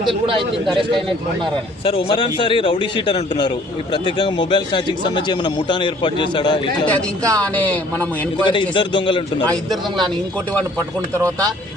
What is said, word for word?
Sir Umran sir rowdy sheeter అంటున్నారు. ఈ ప్రత్యేకంగా మొబైల్ స్నాచింగ్ సంబంధించి ఏమైనా ముఠాను ఏర్పాటు చేశాడా? అది ఇంకా మనం ఇద్దరు దొంగలు అంటున్నారు. ఇద్దరు దొంగలు ఇంకోటి వాడిని పట్టుకున్న తర్వాత